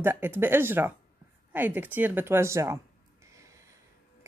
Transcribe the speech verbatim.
دقت بإجرة، هيدي كتير بتوجعه.